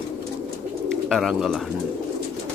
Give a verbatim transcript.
Arangalan